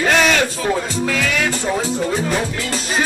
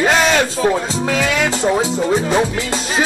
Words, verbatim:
Ask for this, man. So it, so it don't mean shit.